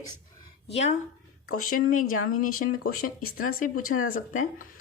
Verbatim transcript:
या क्वेश्चन में, एग्जामिनेशन में क्वेश्चन इस तरह से पूछा जा सकता है